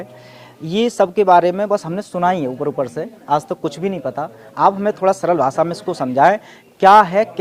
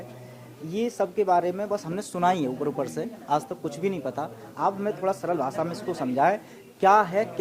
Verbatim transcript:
ये सब के बारे में बस हमने सुना ही है ऊपर ऊपर से, आज तक तो कुछ भी नहीं पता। आप हमें थोड़ा सरल भाषा में इसको समझाएं, क्या है